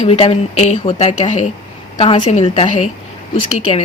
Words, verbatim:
vitamin A होता क्या है, कहाँ से मिलता है, उसकी केमिस्ट्री